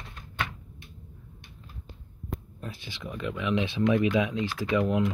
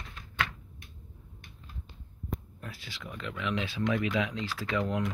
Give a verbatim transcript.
That's just got to go around there, so maybe that needs to go on